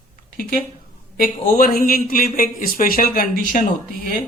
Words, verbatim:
ठीक है। एक ओवरहैंगिंग क्लिप एक स्पेशल कंडीशन होती है